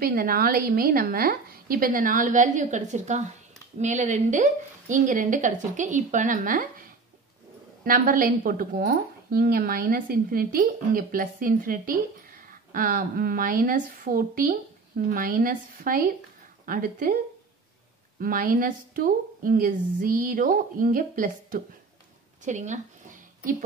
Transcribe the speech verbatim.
இப்போ இந்த நாளையுமே நம்ம இப்போ இந்த நாலு வேல்யூ கிடைச்சிருக்கா, மேலே ரெண்டு இங்கே ரெண்டு கிடைச்சிருக்கு. இப்போ நம்ம நம்பர் லைன் போட்டுக்குவோம். இங்கே மைனஸ் இன்ஃபினிட்டி, இங்கே plus infinity, minus fourteen, minus five, அடுத்து மைனஸ் டூ, இங்கே ஜீரோ, இங்கே ப்ளஸ் டூ. சரிங்களா? இப்போ